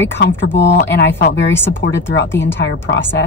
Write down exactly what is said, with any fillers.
very comfortable and I felt very supported throughout the entire process.